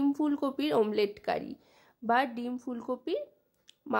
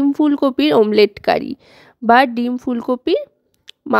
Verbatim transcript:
ডিম ফুলকপির অমলেট কারি বা ডিম ফুলকপির